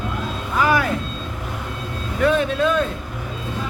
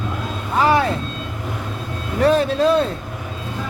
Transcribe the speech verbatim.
ไปไปเลยไปเลย